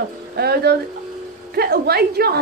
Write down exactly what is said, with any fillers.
Uh, Get away, John!